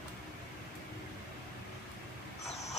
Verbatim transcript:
(no speech)